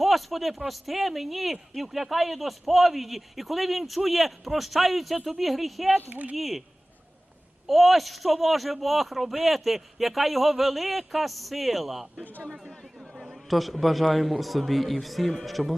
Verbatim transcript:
Господи, прости мені, і вклякає до сповіді. І коли він чує, прощаються тобі гріхи твої. Ось що може Бог робити, яка його велика сила. Тож бажаємо собі і всім, щоб